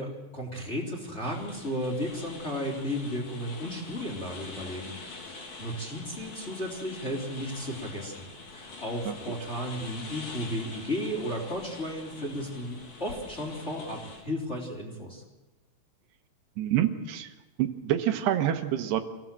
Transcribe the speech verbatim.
konkrete Fragen zur Wirksamkeit, Nebenwirkungen und Studienlage überlegen. Notizen zusätzlich helfen, nichts zu vergessen. Auf Portalen wie I Q W I G oder Cochrane findest du oft schon vorab hilfreiche Infos. Mhm. Und welche Fragen helfen besonders?